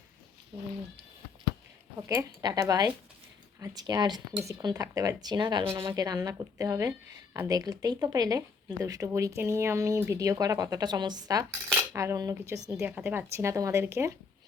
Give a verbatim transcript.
ওকে, tata bye. আজকে আর বেশিক্ষণ থাকতে পারছি না, কারণ আমাকে রান্না করতে হবে। আর দেখতেই তো পেলে দুষ্টু বুড়িকে নিয়ে আমি ভিডিও করা কতটা সমস্যা, আর অন্য কিছু দেখাতে পারছি না তোমাদেরকে।